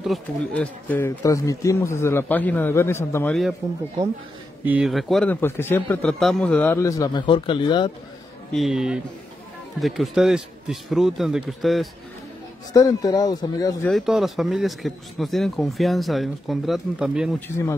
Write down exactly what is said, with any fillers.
Nosotros este, transmitimos desde la página de bernie santa maria punto com y recuerden pues que siempre tratamos de darles la mejor calidad y de que ustedes disfruten, de que ustedes estén enterados, amigazos, y hay todas las familias que pues, nos tienen confianza y nos contratan también. Muchísimas